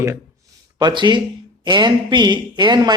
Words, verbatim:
પછી N P N